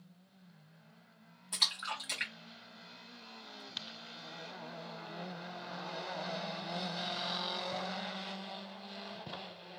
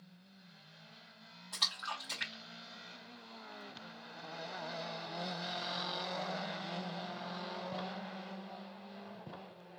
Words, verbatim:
(no speech)